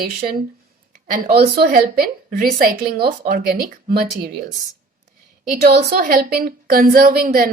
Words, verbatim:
and also help in recycling of organic materials. It also helps in conserving the